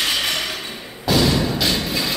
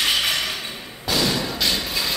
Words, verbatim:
(no speech)